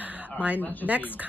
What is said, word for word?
My next